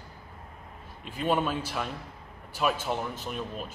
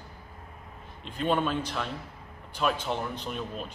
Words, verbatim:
If you want to maintain a tight tolerance on your watch,